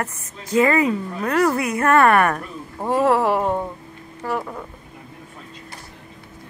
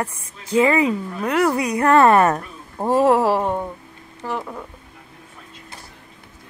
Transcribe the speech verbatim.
That's a scary movie, huh? Oh. Oh.